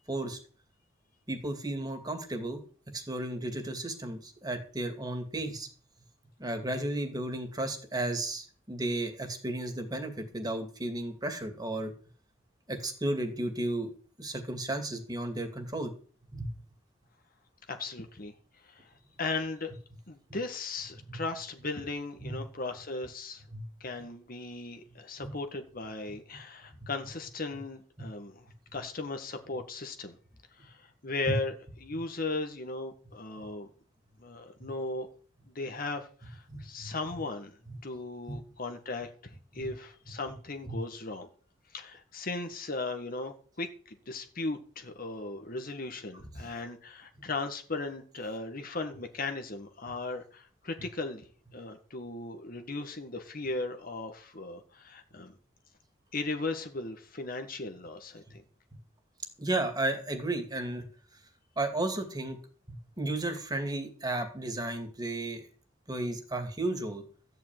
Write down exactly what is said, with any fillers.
forced, people feel more comfortable exploring digital systems at their own pace, uh, gradually building trust as they experience the benefit without feeling pressured or excluded due to circumstances beyond their control. Absolutely. And this trust building, you know, process can be supported by consistent um, customer support system where users, you know, uh, uh, know they have someone to contact if something goes wrong. Since uh, you know, quick dispute uh, resolution and transparent uh, refund mechanism are critical uh, to reducing the fear of uh, um, irreversible financial loss, I think. Yeah, I agree. And I also think user friendly app design play, plays a huge role.